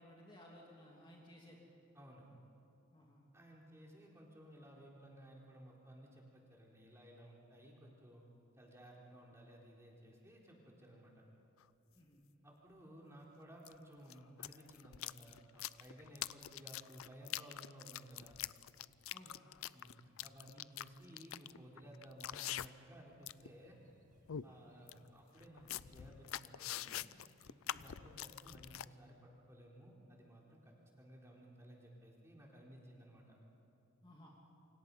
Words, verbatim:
అనేది ఆలోచన ఆయన చేసేది. అవును. ఆహా! ఆయన చేసి కొంచెం ఇలా విపులంగా ఆయన కూడా మొత్తం అన్నీ చెప్పొచ్చారండి. ఇలా ఇలా ఉంటాయి. కొంచెం చాలా జాగ్రత్తగా ఉండాలి. అది ఇది అని చేసి చెప్పుకొచ్చారనమాట. హుహు. అప్పుడు నాకు కూడా కొంచెం అనిపించిందనమాట. పైగా నేను కొద్దిగా అప్పుడు భయాందోళనలో ఉన్నాను కదా! అవును. హ్మ్. అవన్నీ చూసి నువ్వు వదిలేద్దామా అన్నట్టుగా అనిపిస్తే ఆహ్, అప్పుడే నాకు చేయాల్సొచ్చిందనమాట. ఈ మాత్రం కష్టం మళ్ళీ ఇంకోసారి పట్టుకోలేము. అది మాత్రం ఖచ్చితంగా గమనించాలి అని చెప్పేసి నాకు అనిపించిందనమాట. ఆహా!